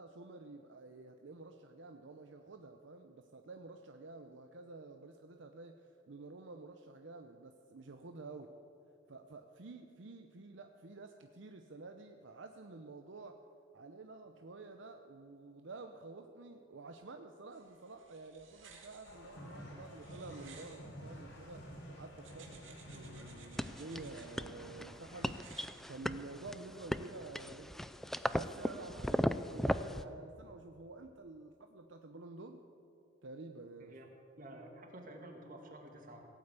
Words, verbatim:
سومر يبقى هتلاقيه مرشح جامد، هو مش هياخدها فاهم، بس هتلاقي مرشح جامد، وهكذا لو باريس خدتها هتلاقي دوناروما مرشح جامد بس مش هياخدها قوي. ففي في في لا في ناس كتير السنه دي، فحاسس ان الموضوع عليه لغط شويه ده، وده مخوفني وعشمان الصراحه بصراحه يعني ياخدها بتاعت من حتى كان الموضوع استنى واشوف هو امتى الحفله بتاعت البالون دور تقريبا يعني. لا الحفله تقريبا بتبقى في شهر تسعة.